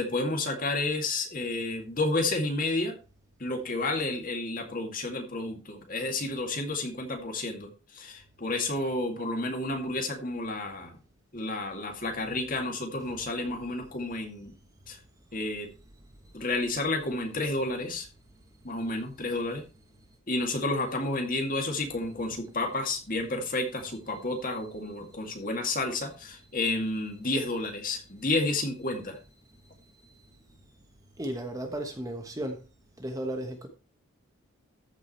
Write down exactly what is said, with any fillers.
podemos sacar es eh, dos veces y media lo que vale el, el, la producción del producto, es decir, doscientos cincuenta por ciento. Por eso, por lo menos una hamburguesa como la, la, la Flaca Rica a nosotros nos sale más o menos como en, eh, realizarla como en tres dólares, más o menos, tres dólares. Y nosotros los estamos vendiendo, eso sí, con, con sus papas bien perfectas, sus papotas o como, con su buena salsa, en diez dólares, diez, diez cincuenta. Y la verdad parece un negocio, tres dólares de...